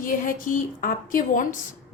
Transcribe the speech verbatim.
ये है कि आपके वांट्स